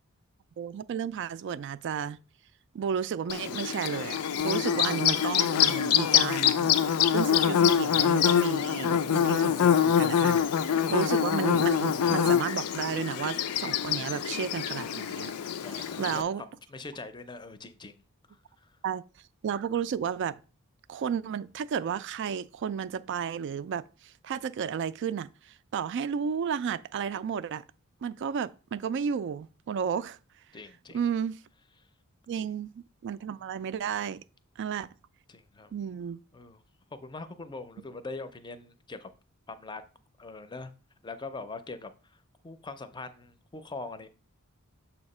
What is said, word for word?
โอ้ถ้าเป็นเรื่องพาสเวิร์ดนะจะโบรู้สึกว่าไม่ไม่แชร์เลยอะโบรู้สึกว่าอันนี้มันต้องเอ่อมีการเรื่อง security อะมันต้องมีมันมีสองคนธนาคารอะโบรู้สึกว่ามันมันมันสามารถบอกได้ด้วยนะว่าสองคนเนี้ยแบบเชื่อกันขนาดไหนอะแล้วแบบไม่เชื่อใจด้วยเนอะเออจริงใช่แล้วโบก็รู้สึกว่าแบบคนมันถ้าเกิดว่าใครคนมันจะไปหรือแบบถ้าจะเกิดอะไรขึ้นอ่ะต่อให้รู้รหัสอะไรทั้งหมดอ่ะมันก็แบบมันก็ไม่อยู่คุณโอ๊คๆจริงจริงอืม จริงมันทำอะไรไม่ได้นั่นแหละจริงครับอืมเออขอบคุณมากครับคุณโบผมรู้สึกว่าได้ opinion เกี่ยวกับความรักเออเนอะแล้วก็แบบว่าเกี่ยวกับคู่ความสัมพันธ์คู่ครองอะไร